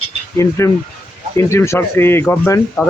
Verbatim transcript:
interim interim সরকারি government তাদের